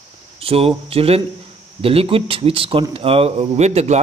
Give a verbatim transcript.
So children, the liquid which con uh, where the glass